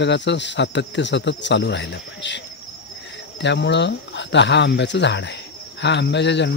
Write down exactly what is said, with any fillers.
जगाचं सातत्य सतत चालू राहिलं पाहिजे. त्यामुळं आता हा आंब्याचं झाड आहे. हा आंब्याच्या जन्म